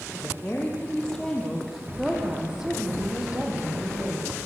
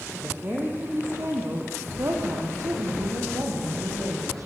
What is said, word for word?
The Harry King Scandal, Program certainly was done in his day.